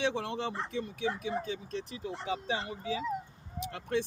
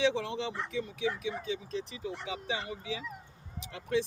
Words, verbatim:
Il y a un bouquet, bouquet, bouquet, bouquet, bouquet, titre au capitaine, on revient. Après,